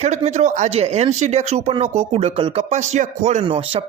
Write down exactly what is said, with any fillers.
ખેડૂત મિત્રો, આજે એનસીડેક્સ ઉપરનો કોકુડકલ કપાસિયા ખોળનો